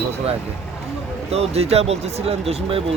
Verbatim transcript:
তো যেটা বলতেছিলেন জসিম ভাই